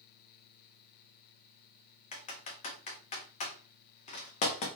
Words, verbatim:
(no speech)